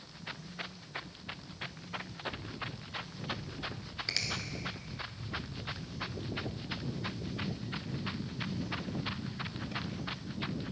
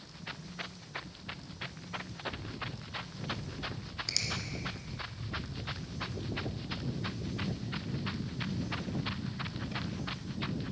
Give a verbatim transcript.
(no speech)